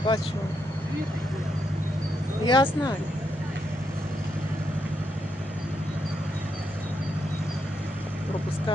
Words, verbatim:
Бачу. Я знаю. Пропускаю.